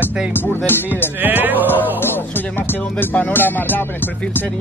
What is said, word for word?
Stein Burden Lidl. Sí. Soy el más que don del panorama rap, en el perfil sería